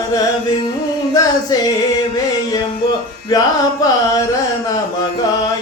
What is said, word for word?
ಅರವಿಂದ ಸೇವೆಯೆಂಬ ವ್ಯಾಪಾರ ನಮಗಾಯ